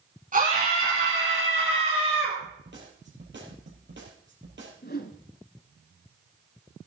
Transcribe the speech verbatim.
(no speech)